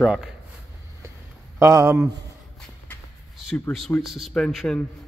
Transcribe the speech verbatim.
truck. Um, super sweet suspension.